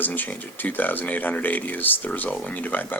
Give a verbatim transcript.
doesn't change it. two thousand eight hundred eighty is the result when you divide by